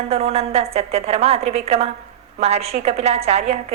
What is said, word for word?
नंदनो Nand Satyadharma Trivikram Maharshi Kapilacharya